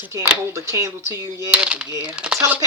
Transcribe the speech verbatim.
You can't hold a candle to you yet, but yeah. A telepathic